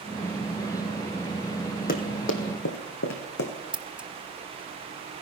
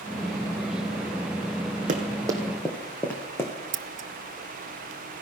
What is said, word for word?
(no speech)